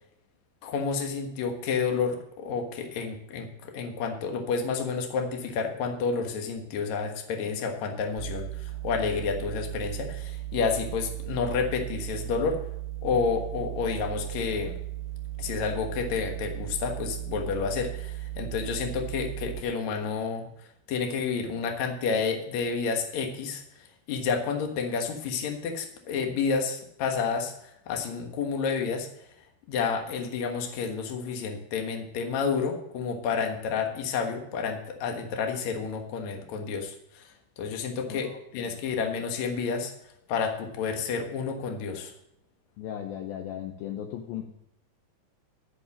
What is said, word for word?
¿Cómo se sintió? ¿Qué dolor? ¿O qué, en, en, en cuánto, lo puedes más o menos cuantificar cuánto dolor se sintió esa experiencia o cuánta emoción o alegría tuvo esa experiencia? Y así pues no repetir si es dolor o, o, o digamos que si es algo que te, te gusta, pues volverlo a hacer. Entonces yo siento que, que, que el humano tiene que vivir una cantidad de, de vidas X y ya cuando tenga suficientes eh, vidas pasadas, así un cúmulo de vidas, ya él digamos que es lo suficientemente maduro como para entrar y sabio para ent- a- entrar y ser uno con él, con Dios. Entonces yo siento que tienes que ir al menos cien vidas para tú poder ser uno con Dios. Ya, ya, ya, ya, entiendo tu punto.